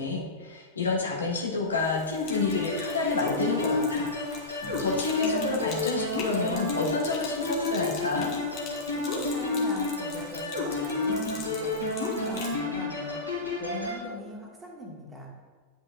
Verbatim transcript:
네, 이런 작은 시도가 팀 분위기를 편하게 만드는 것 같아. 더 체계적으로 발전시키려면 어떤 점을 신경 써야 할까?